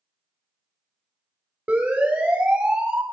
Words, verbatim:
(no speech)